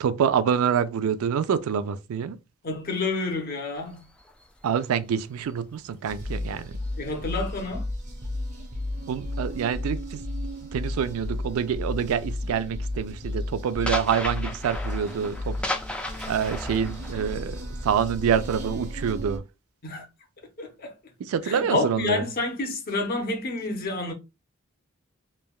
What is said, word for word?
Topa abanarak vuruyordu. Nasıl hatırlamazsın ya? Hatırlamıyorum ya. Abi sen geçmişi unutmuşsun kanki yani. Bir hatırlat bana. Bun, yani direkt biz tenis oynuyorduk. O da ge- o da gel is- gelmek istemişti de topa böyle hayvan gibi sert vuruyordu. Top e, şeyin e, sahanın diğer tarafına uçuyordu. Hiç hatırlamıyor musun Abi yani onları? sanki sıradan hepimizi anıp